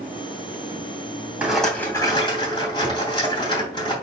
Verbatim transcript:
(no speech)